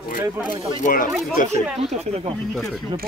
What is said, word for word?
Voilà, tout à fait. Tout à fait d'accord.